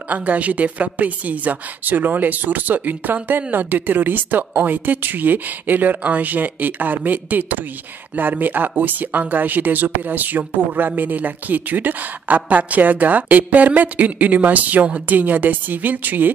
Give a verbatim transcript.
engagé des frappes précises. Selon les sources, une trentaine de terroristes ont été tués et leurs engins et armées détruits. L'armée a aussi engagé des opérations pour ramener la quiétude à Partiaga et permettre une inhumation digne des civils tués